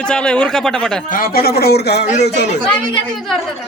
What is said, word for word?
चालू आहे उरका पटापटा. हा पटापटा उरका व्हिडिओ चालू आहे.